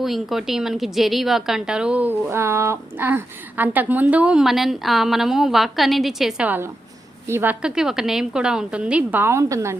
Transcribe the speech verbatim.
ఇంకోటి మనకి జెరీ వర్క్ అంటారు. అంతకుముందు మన మనము వర్క్ అనేది చేసేవాళ్ళం. ఈ వర్క్కి ఒక నేమ్ కూడా ఉంటుంది, బాగుంటుందండి.